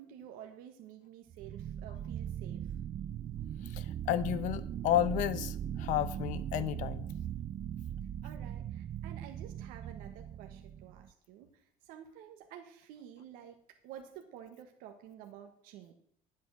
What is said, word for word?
to you always make me self uh, feel safe. And you will always have me anytime. All right, and I just have another question to ask you. Sometimes I feel like, what's the point of talking about change?